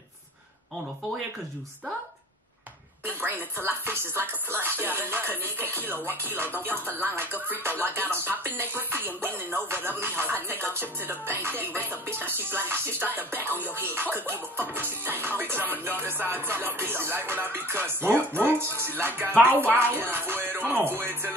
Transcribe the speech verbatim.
on the forehead because you stuck. Brain until I fishes like a slush, yeah. Cause it's a kilo, one kilo. Don't cross the line like a free throw. I got them popping that pussy and bending over the me hoe. I take a trip to the bank, erase a bitch, now she blind. She strike the back on your head. Could give a fuck what you think. Bitch, I'm a dog, that's how I talk. Bitch, she like when I be cussed. Yeah, bitch, she like I be fucking. Come on.